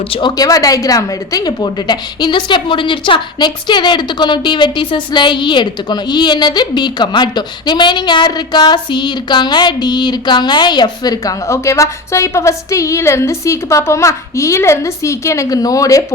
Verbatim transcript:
ஓகேவா? டயக்ராம் எடுத்து இங்கே போட்டுட்டேன். இந்த ஸ்டெப் முடிஞ்சிருச்சா? நெக்ஸ்ட் எதை எடுத்துக்கணும்? டி வெர்டிசஸ்ல இ எடுத்துக்கணும். இ என்னது? B comma two. ரிமைனிங் யார் இருக்கா? சி இருக்காங்க, டி இருக்காங்க, எஃப் இருக்காங்க. ஓகேவா? ஸோ இப்போ ஃபர்ஸ்ட் இல இருந்து சிக்கு பார்ப்போமா? இல இருந்து சிக்கு எனக்கு நோடே